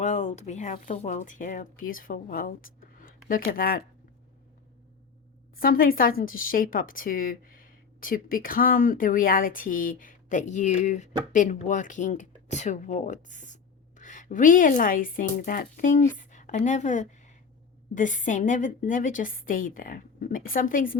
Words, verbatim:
World. We have the world here. Beautiful world. Look at that. Something's starting to shape up to to become the reality that you've been working towards. Realizing that things are never the same, never never just stay there. Some things